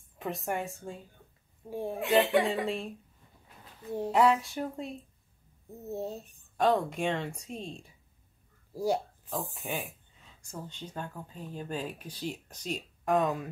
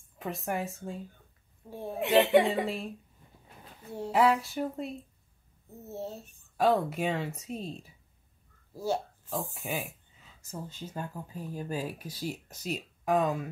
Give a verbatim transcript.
Precisely. Yeah. Definitely. Yes. Actually. Yes. Oh, guaranteed. Yes. Okay. So she's not gonna pay your bill because she she um.